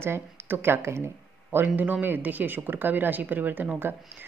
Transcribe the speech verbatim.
जाए तो क्या कहने। और इन दिनों में देखिए शुक्र का भी राशि परिवर्तन होगा,